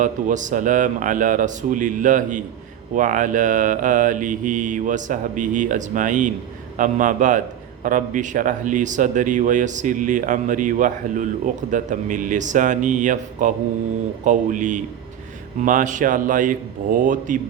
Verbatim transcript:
والسلام على رسول الله وعلى آله وصحبه أجمعين أما بعد رب اشرح لي صدري ويسر لي أمري واحلل عقدة من لساني يفقهوا قولي। माशाअल्लाह एक बहुत ही